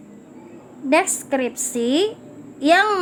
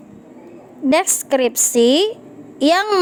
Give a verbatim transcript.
deskripsi yang